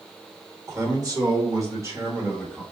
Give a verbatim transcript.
Clemenceau was the chairman of the